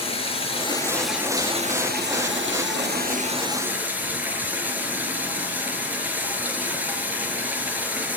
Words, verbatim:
(no speech)